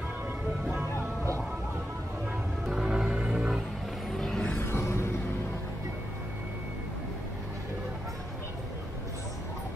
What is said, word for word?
(no speech)